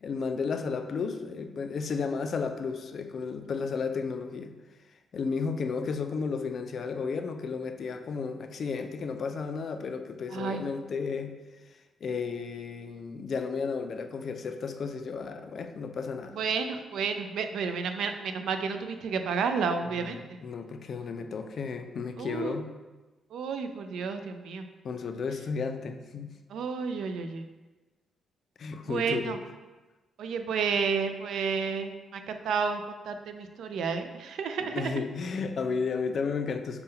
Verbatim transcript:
el man de la sala Plus, eh, pues, se llamaba Sala Plus, eh, con, pues, la sala de tecnología. Él me dijo que no, que eso como lo financiaba el gobierno, que lo metía como un accidente, que no pasaba nada, pero que pues Ay, obviamente eh, ya no me iban a volver a confiar ciertas cosas. Y yo, ah, bueno, no pasa nada. bueno, bueno, ve- pero menos, mal- menos mal que no tuviste que pagarla, obviamente. No, porque donde me toque, me Uy, quiebro uy, por Dios, Dios mío. con sueldo de estudiante. Uy, uy, uy, uy. Y tú, Bueno, oye, pues, pues me ha encantado contarte mi historia, ¿eh? a mí, a mí también me encantó